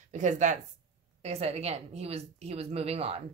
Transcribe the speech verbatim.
because that's, like I said, again, he was he was moving on.